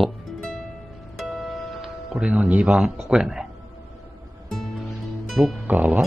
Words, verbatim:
これのにばん、ここやね。ロッカーは